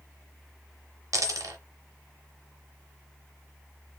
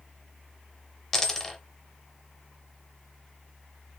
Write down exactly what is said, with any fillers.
(no speech)